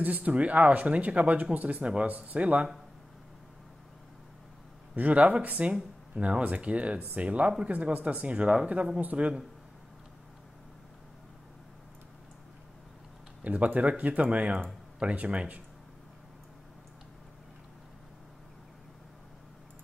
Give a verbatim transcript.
Destruir? Ah, acho que eu nem tinha acabado de construir esse negócio. Sei lá. Jurava que sim. Não, esse aqui, sei lá porque esse negócio tá assim. Jurava que tava construído. Eles bateram aqui também, ó. Aparentemente.